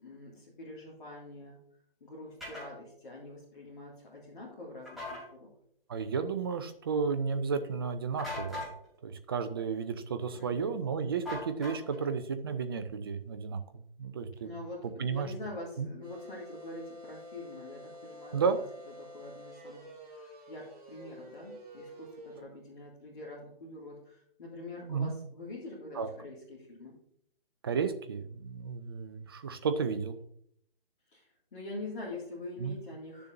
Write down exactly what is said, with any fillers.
м, сопереживания, грусти, радости, они воспринимаются одинаково в разных культурах? А я думаю, что не обязательно одинаково. То есть каждый видит что-то свое, Мгм. но есть какие-то вещи, которые действительно объединяют людей одинаково. Ну, то есть ты Ну, а вот по я понимаешь, не что знаю вас, М? ну вот смотрите, вы говорите про фильмы. Я так понимаю, для Да. вас это такой один из самых ярких примеров, да, искусства, которое объединяет людей разных культур. Вот, например, у Мгм. вас вы видели когда-нибудь Так. корейские фильмы? Корейские? Ну, ш что-то видел. Ну, я не знаю, если вы Мгм. имеете о них